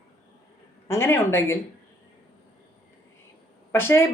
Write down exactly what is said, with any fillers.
അങ്ങനെ ഉണ്ടെങ്കിൽ പക്ഷേ